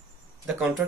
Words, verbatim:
The counter